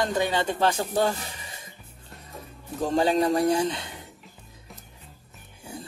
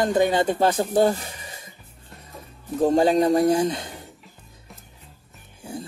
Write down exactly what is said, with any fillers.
Try natin pasok to. Goma lang naman yan. Yan.